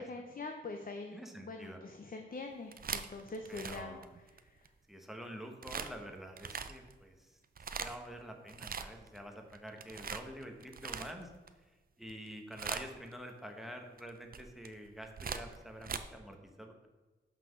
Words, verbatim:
Esencia, pues ahí, Tiene bueno, sentido. pues sí se entiende. Entonces, pues ya Pero si es solo un lujo, la verdad es que, pues, no te va a valer la pena, ¿sabes? O sea, vas a pagar que el doble o el triple o más, y cuando lo hayas terminado de pagar, realmente ese gasto ya se habrá visto amortizado.